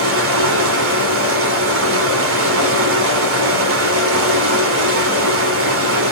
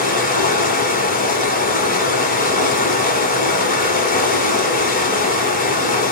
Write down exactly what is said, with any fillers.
(no speech)